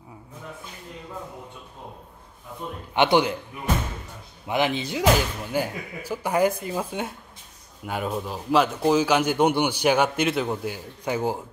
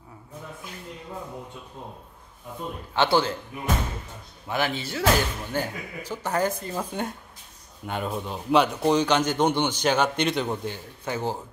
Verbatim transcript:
ななせんねんはもうちょっと後で後でまだにじゅう代ですもんねちょっと早すぎますね。なるほど。まあこういう感じでどんどん仕上がっているということで、最後